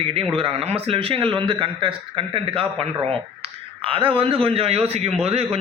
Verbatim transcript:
கிட்டையும் கொடுக்குறாங்க. நம்ம சில விஷயங்கள் வந்து கண்டெஸ்ட் கண்டென்ட்டுக்காக பண்ணுறோம், அதை வந்து கொஞ்சம் யோசிக்கும் போது கொஞ்சம்